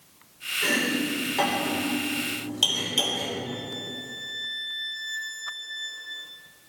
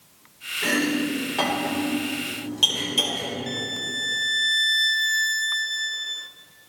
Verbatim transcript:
(no speech)